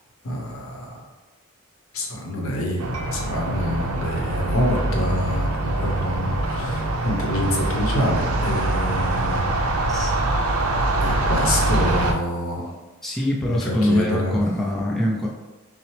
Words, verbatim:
saranno lei, saranno dei robot, l'intelligenza artificiale. E questo Sì, però secondo me è ancora, è ancora